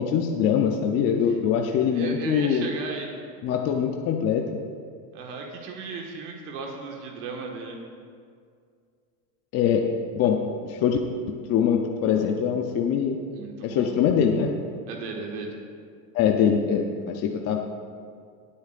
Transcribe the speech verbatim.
os dramas, sabia? Eu, eu acho ele Eu, eu ia chegar muito. aí. Um ator muito completo. Aham, que tipo de filme que tu gosta dos de drama dele? É, bom, Show de Truman, por exemplo, é um filme. Muito É Show de bom. Truman é dele, né? É dele, é dele. É dele. É, achei que eu tava